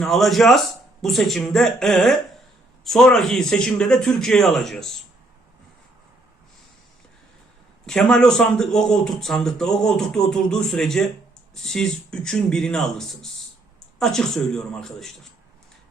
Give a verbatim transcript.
alacağız. Bu seçimde e, sonraki seçimde de Türkiye'yi alacağız. Kemal o sandık, o koltuk sandıkta, o koltukta oturduğu sürece siz üçün birini alırsınız. Açık söylüyorum arkadaşlar.